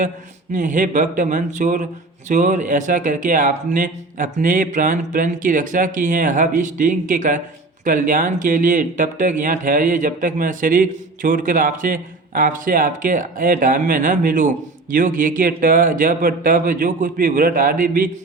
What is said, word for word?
हे भक्त मन, चोर चोर ऐसा करके आपने अपने प्राण प्रण की रक्षा की है। अब इस दिन के कल्याण के लिए तब तक यहाँ ठहरिए जब तक मैं शरीर छोड़कर आपसे आपसे आपके धाम में न मिलूँ। योग ये कि जब तब जो कुछ भी व्रत आदि भी